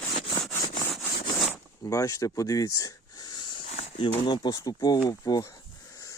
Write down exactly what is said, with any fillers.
Бачите, подивіться. І воно поступово по